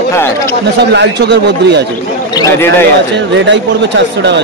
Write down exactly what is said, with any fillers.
হ্যাঁ, না সব লাল চোখের বদ্রি আছে। হ্যাঁ, রেড আই আছে, রেড আই পড়বে চারশো টাকা।